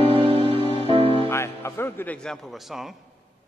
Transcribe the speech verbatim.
Hi, a very good example of a song